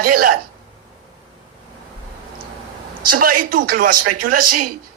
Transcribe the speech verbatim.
jalan. Sebab itu keluar spekulasi